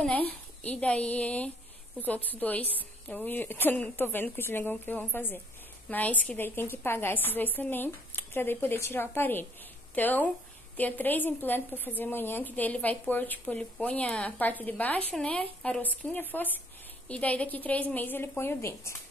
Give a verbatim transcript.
Né? E daí os outros dois, eu, eu tô vendo com o Julião o que vão fazer. Mas que daí tem que pagar esses dois também, pra daí poder tirar o aparelho. Então, tenho três implantes pra fazer amanhã, que daí ele vai pôr, tipo, ele põe a parte de baixo, né, a rosquinha fosse, e daí daqui três meses ele põe o dente.